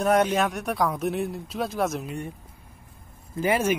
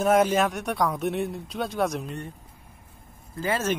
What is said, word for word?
यहाँ पे तो कहाँ तो नहीं चुका चुका जाऊंगी लैंड से